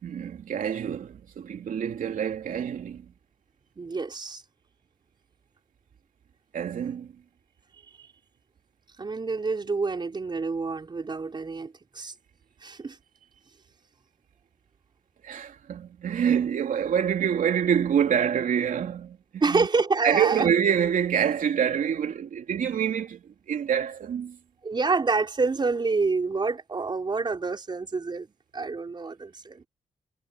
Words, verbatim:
Hmm, casual. So people live their life casually. Yes. As in, I mean, they'll just do anything that they want without any ethics. yeah, why, why did you why did you go that way? Huh? I don't know. Maybe maybe I catched it that way. But did you mean it in that sense? Yeah, that sense only. What uh, what other sense is it? I don't know other sense.